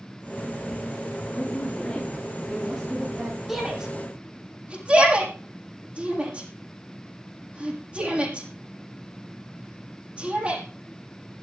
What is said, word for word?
Damn it! Damn it! Damn it! Damn it! Damn it!